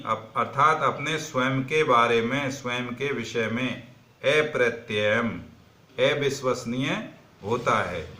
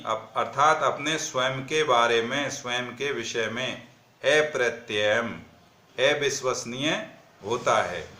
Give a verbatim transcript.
अर्थात अपने स्वयं के बारे में, स्वयं के विषय में अप्रत्ययम, अविश्वसनीय होता है।